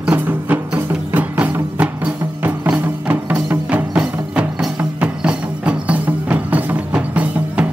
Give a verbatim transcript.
(no speech)